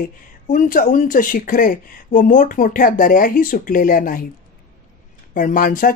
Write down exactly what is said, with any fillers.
उंच उंच शिखरे व मोठमोठ्या दऱ्याही सुटलेल्या नाहीत. पण माणसाच्या